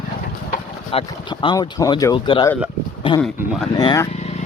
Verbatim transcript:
આ આવું છું જેવું કરાવેલા મને